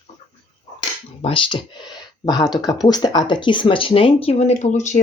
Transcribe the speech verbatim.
Бачите, багато капусти, а такі смачненькі вони получили.